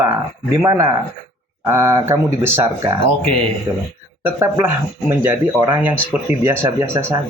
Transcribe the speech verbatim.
di mana uh, kamu dibesarkan. Oke. Okay. Gitu. Tetaplah menjadi orang yang seperti biasa-biasa saja.